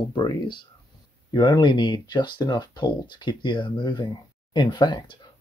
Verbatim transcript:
breeze. You only need just enough pull to keep the air moving. In fact,